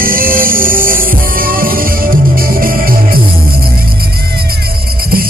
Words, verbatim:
(no speech)